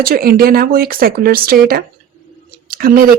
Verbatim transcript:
जो इंडियन है वो एक सेकुलर स्टेट है। हमने